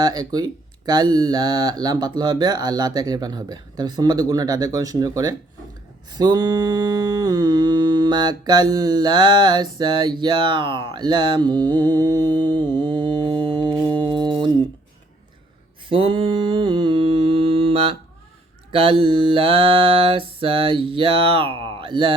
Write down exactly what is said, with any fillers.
একই কাল্লা লাম পাতলা হবে আর লাতে এক টান হবে। তারপর সুম্মাতে গুণাটা আদায় করেন সুন্দর করে সুম্মা কাল্লা সায়ালামুন সুম্মা কাল্লা সায়ালামুন